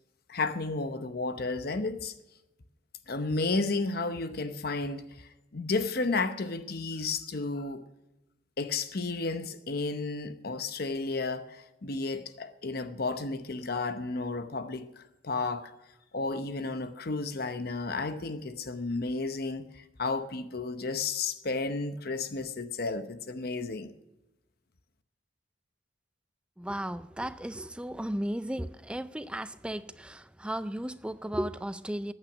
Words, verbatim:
happening over the waters, and it's amazing how you can find different activities to experience in Australia, be it in a botanical garden or a public park or even on a cruise liner. I think it's amazing how people just spend Christmas itself. It's amazing. Wow, that is so amazing. Every aspect, how you spoke about Australia.